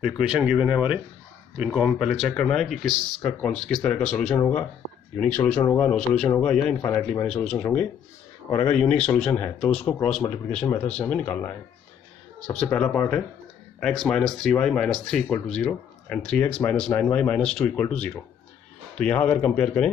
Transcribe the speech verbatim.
तो equation given है हमारे, तो इनको हम पहले चेक करना है कि किसका कौन किस तरह का सोल्यूशन होगा, यूनिक सोल्यूशन होगा, नो सोल्यूशन होगा या इनफाइनाइटली मैनी सोल्यूशन होंगे, और अगर यूनिक सोल्यूशन है तो उसको क्रॉस मल्टीप्लिकेशन मेथड से हमें निकालना है। सबसे पहला पार्ट है x minus three Y minus three equal to zero and three x minus nine Y minus two equal to zero. तो यहाँ अगर कंपेयर करें